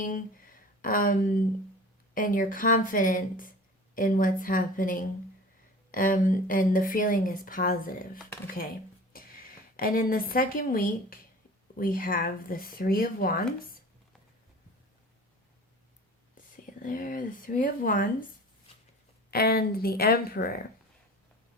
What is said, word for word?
um, and you're confident in what's happening, um, and the feeling is positive, okay? And in the second week, we have the Three of Wands. See there, the Three of Wands, and the Emperor.